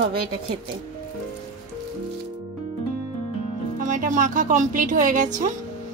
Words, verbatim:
হবে এটা খেতে। আমার এটা মাখা কমপ্লিট হয়ে গেছে।